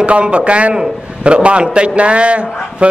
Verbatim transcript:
công và can rồi bàn tịch na